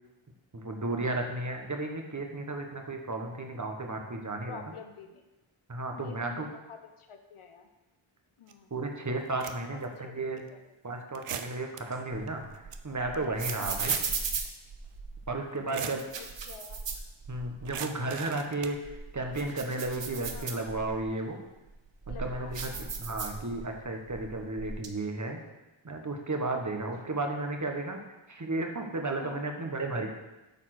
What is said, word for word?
वो दूरियाँ रखनी है। जब एक भी केस नहीं था तो इतना कोई प्रॉब्लम थी नहीं, गाँव से बाहर कोई जा नहीं रहा था। प्रॉब्लम भी नहीं। हाँ, तो ये मैं तो तुमने बहुत अच्छा किया यार। हुँ, पूरे छह सात महीने बहुत जब अच्छी तक ये चीज़ है। फर्स्ट और सेकंड वेव खत्म नहीं हुई ना, मैं तो वहीं रहा भाई। और उसके बाद जब ठीक किया यार। हम्म, जब वो घर घर आके कैंपेन करने लगे कि वैक्सीन हाँ, लगवाओ ये वो, तब मैंने देखा लगवाओ। कि हाँ कि अच्छा इसका रिकवरी रेट ये है। मैं तो उसके बाद देखा, उसके बाद ही मैंने क्या देखा कि ये सबसे पहले तो मैंने अपने बड़े भाई